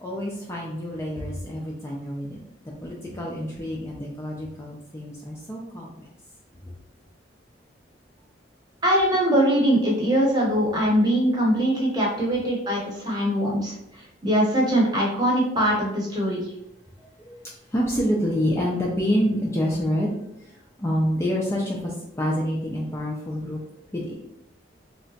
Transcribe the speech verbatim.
always find new layers every time you read it. The political intrigue and the ecological themes are so complex. I remember reading it years ago and being completely captivated by the sandworms. They are such an iconic part of the story. Absolutely, and the Bean Gesserit, um, they are such a fas- fascinating and powerful group. With